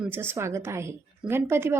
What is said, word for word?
तुमचं स्वागत आहे. गणपती